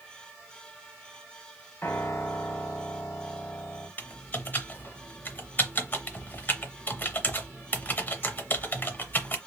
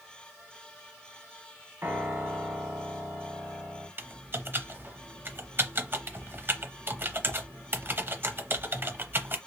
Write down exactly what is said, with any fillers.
(no speech)